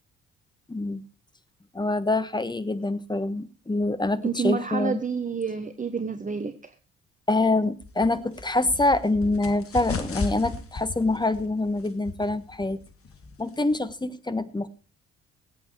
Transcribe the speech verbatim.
إمم. هو ده حقيقي جدًا فعلًا، ال أنا كنت أنتِ المرحلة شايفة دي إيه بالنسبة لِك؟ آمم، أنا كنت حاسة إن فعلًا يعني أنا كنت حاسة المرحلة دي مهمة جدًا فعلًا في حياتي، ممكن شخصيتي كانت مخ